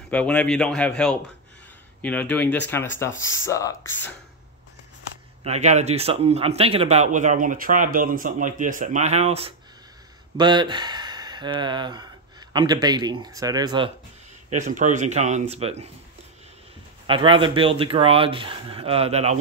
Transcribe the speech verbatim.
But whenever you don't have help, you know, doing this kind of stuff sucks. And I got to do something. I'm thinking about whether I want to try building something like this at my house. But uh, I'm debating. So there's a there's some pros and cons. But I'd rather build the garage uh, that I want.